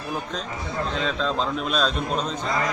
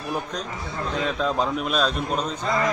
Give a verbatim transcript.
উপলক্ষে এখানে একটা বারুণী মেলার আয়োজন করা হয়েছে।